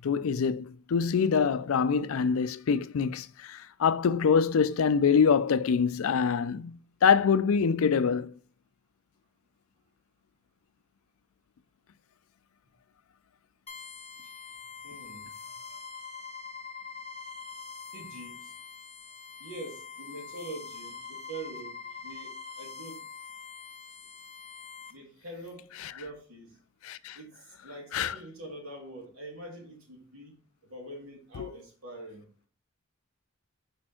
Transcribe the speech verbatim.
to Egypt to see the pyramid and the picnics up to close to stand belly of the kings, and that would be incredible. Hmm. Egypt. Yes, the mythology, the pharaohs, the hydro, the hieroglyphics. It's like stepping into another world. I imagine it would be overwhelming how inspiring.